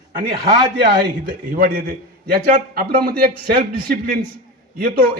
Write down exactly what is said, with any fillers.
आणि हा जे आहे हिवाळी येते याच्यात आपल्यामध्ये एक सेल्फ डिसिप्लिन्स येतो.